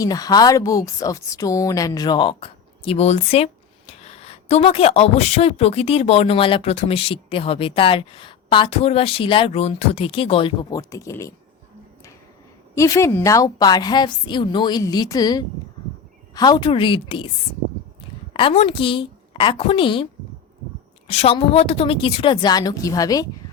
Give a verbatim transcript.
in her books of stone and rock. কি বলছে? তোমাকে অবশ্যই প্রকৃতির বর্ণমালা প্রথমে শিখতে হবে তার পাথর বা শিলার গ্রন্থ থেকে গল্প পড়তে গেলে। Even now perhaps you know a little how to read this. এমনকি এখনই সম্ভবত তুমি কিছুটা জানো কিভাবে